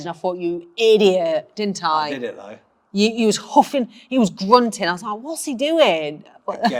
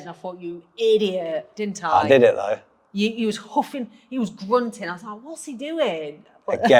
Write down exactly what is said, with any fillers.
I thought, you idiot, didn't I? I did it though. You, he was huffing, he was grunting. I was like, what's he doing? Again.